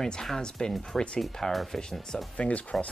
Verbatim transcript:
It has been pretty power efficient, so fingers crossed